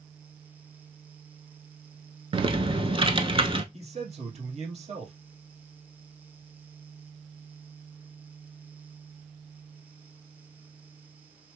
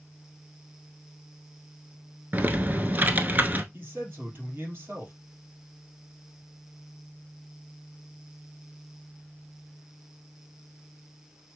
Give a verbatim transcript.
He said so to me himself.